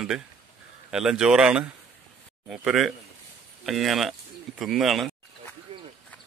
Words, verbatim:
എല്ലാം ചോറാണ്. മൂപ്പര് അങ്ങനെ തിന്നാണ്.